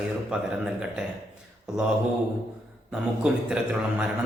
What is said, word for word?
Higher പകരം നൽകട്ടെ. അള്ളാഹു നമുക്കും ഇത്തരത്തിലുള്ള മരണം